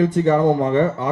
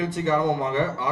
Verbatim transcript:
நிகழ்ச்சிக்கு ஆரம்பமாக